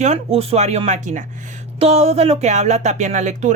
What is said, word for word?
usuario máquina. Todo de lo que habla Tapia en la lectura